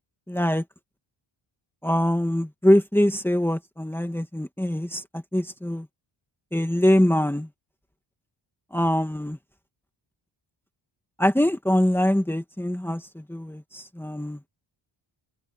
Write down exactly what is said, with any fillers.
like um briefly say what online dating is, at least to a layman. Um I think online dating has to do with um